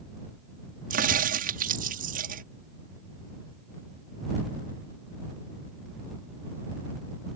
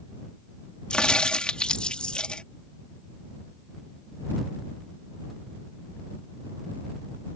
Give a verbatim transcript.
(no speech)